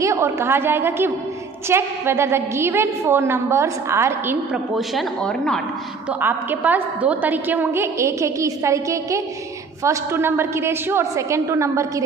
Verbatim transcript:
और कहा जाएगा कि check whether the given four numbers are in proportion और नॉट। तो आपके पास दो तरीके होंगे, एक है कि इस तरीके के फर्स्ट टू नंबर की रेशियो और सेकेंड टू नंबर की